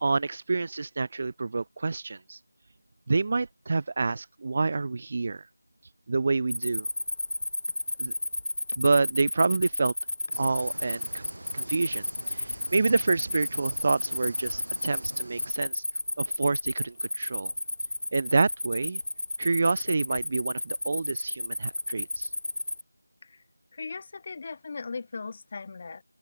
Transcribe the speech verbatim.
on experiences naturally provoke questions. They might have asked, why are we here? The way we do. Th- But they probably felt awe and con- confusion. Maybe the first spiritual thoughts were just attempts to make sense of force they couldn't control. In that way, curiosity might be one of the oldest human ha- traits. Curiosity definitely feels timeless.